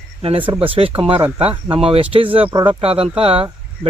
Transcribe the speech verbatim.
ನನ್ನ ಹೆಸರು ಬಸವೇಶ್ ಕಮ್ಮಾರ್ ಅಂತ. ನಮ್ಮ ವೆಸ್ಟೀಸ್ ಪ್ರಾಡಕ್ಟ್ ಆದಂಥ